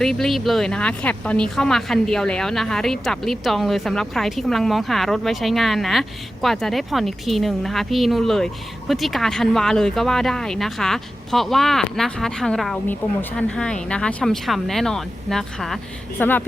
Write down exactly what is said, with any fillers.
รีบๆเลยนะคะแคปตอนนี้เข้ามาคันเดียวแล้วนะคะรีบจับรีบจองเลยสำหรับใครที่กำลังมองหารถไว้ใช้งานนะกว่าจะได้ผ่อนอีกทีหนึ่งนะคะพี่นู่นเลยพฤศจิกาธันวาเลยก็ว่าได้นะคะเพราะว่านะคะทางเรามีโปรโมชั่นให้นะคะช่ำๆแน่นอนนะคะสำหรับ